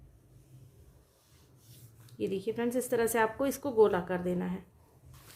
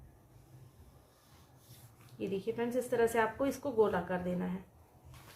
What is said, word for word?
ये देखिए फ्रेंड्स, इस तरह से आपको इसको गोला कर देना है।